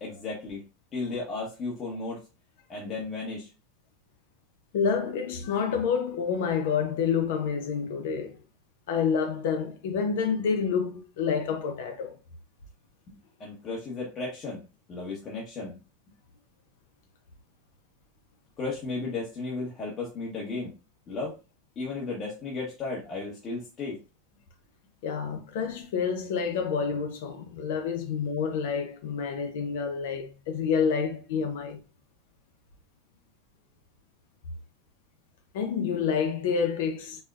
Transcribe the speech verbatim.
Exactly. Till they ask you for notes and then vanish. Love, it's not about, oh my god, they look amazing today. I love them even when they look like a potato. And crush is attraction, love is connection. Crush, maybe destiny will help us meet again. Love, even if the destiny gets tired, I will still stay. Yeah, crush feels like a Bollywood song. Love is more like managing a life, real life E M I. And you like their pics.